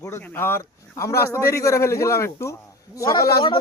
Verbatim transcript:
আর আমরা আসতে দেরি করে ফেলেছিলাম একটু, সকালে